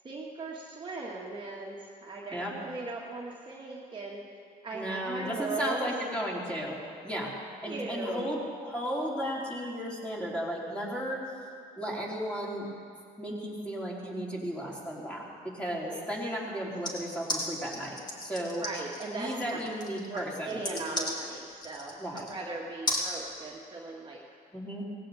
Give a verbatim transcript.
Sink or swim, and I Yep. definitely don't wanna sink, and I have No, it my doesn't sound like you're girls. going to. Yeah, and and You. hold hold that to your standard of, like, never let anyone make you feel like you need to be less than that, because then you're not gonna be able to look at yourself and sleep at night. So, Right, and be that's that not unique worth person. any amount of money, so I'd No. rather be broke than feeling like Mhm.